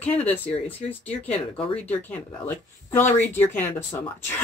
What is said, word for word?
Canada series. Here's Dear Canada. Go read Dear Canada. Like, you can only read Dear Canada so much.